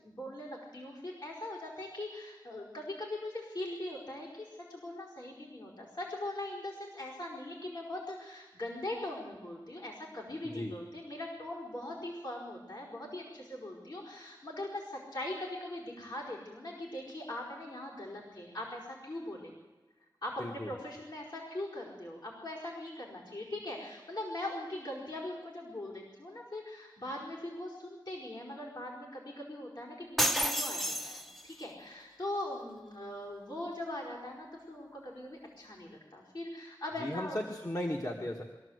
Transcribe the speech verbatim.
बोलने लगती हूँ, फिर ऐसा हो जाता है कि अ, कभी-कभी मुझे फ़ील भी होता है कि सच बोलना सही भी नहीं होता। सच बोलना इन द सेंस ऐसा नहीं है कि मैं बहुत गंदे टोन में बोलती हूँ, ऐसा कभी भी नहीं जी, बोलती। मेरा टोन बहुत ही फ़र्म होता है, बहुत ही अच्छे से बोलती हूँ, मगर मैं सच्चाई कभी-कभी दिखा देती हूँ ना कि देखिए आप है ना यहाँ गलत थे, आप ऐसा क्यों बोले? आप अपने बिल्कुल। प्रोफेशन में ऐसा क्यों करते हो? आपको ऐसा नहीं करना चाहिए, ठीक है? मतलब मैं उनकी गलतियाँ भी उनको जब बोल देती हूँ ना, फिर बाद में फिर वो सुनते भी हैं, मगर बाद में कभी-कभी होता है ना कि मुँह में ईगो आ जाता है, ठीक है? तो उम, अ, वो जब आ जाता है ना, तो फिर उनको कभी-कभी अच्छा नहीं लगता। फिर अब जी, हम ऐसा सच सुनना ही नहीं चाहते असल में।